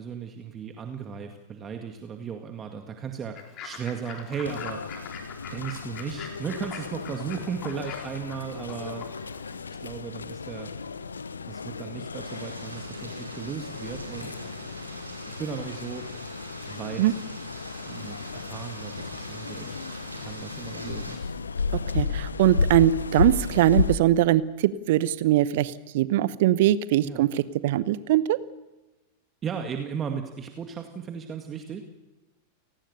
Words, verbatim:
persönlich irgendwie angreift, beleidigt oder wie auch immer, da, da kannst du ja schwer sagen, hey, aber denkst du nicht? Ne, kannst du es noch versuchen, vielleicht einmal, aber ich glaube, dann ist der, das wird dann nicht dazu beitragen, dass der Konflikt gelöst wird. Und ich bin da noch nicht so weit mhm. erfahren, was das ist. Ich kann das immer noch lösen. Okay. Und einen ganz kleinen, besonderen Tipp würdest du mir vielleicht geben auf dem Weg, wie ich Ja. Konflikte behandeln könnte? Ja, eben immer mit Ich-Botschaften finde ich ganz wichtig.